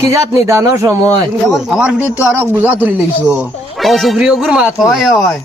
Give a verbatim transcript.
কি জাত নিদানোর সময় আমার ভিডিও তো আরো বুঝা তুলি লিখছো ও সুগ্রীব গুর মাত হয় হয়